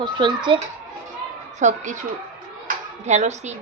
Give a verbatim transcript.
চলছে সব কিছু ঢেঁড়স